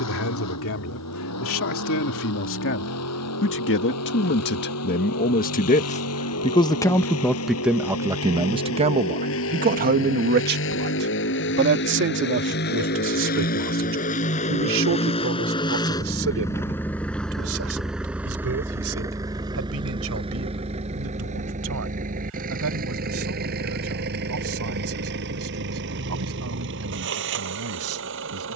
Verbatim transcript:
in the hands of a gambler, a shyster and a female scamp, who together tormented them almost to death, because the Count would not pick them out lucky numbers to gamble by. He got home in wretched plight, but had sense enough left to suspect Master John, and he shortly promised not to silly man to assassinate. His birth, he said, had been in Chaldea in the dawn of time, and that he was the sole inheritor of sciences and mysteries of his own and the Egyptian race. His